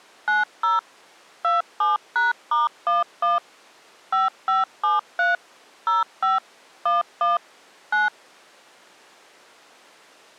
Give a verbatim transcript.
(no speech)